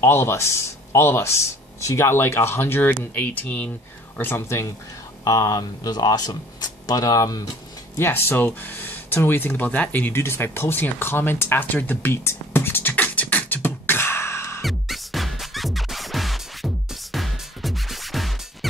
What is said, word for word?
all of us, all of us. She got like one hundred eighteen or something. Um, it was awesome. But um, yeah. So tell me what you think about that, and you do this by posting a comment after the beat.